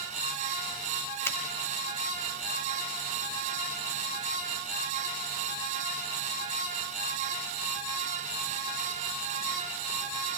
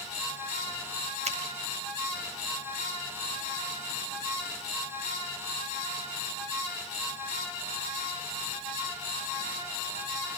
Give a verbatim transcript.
(no speech)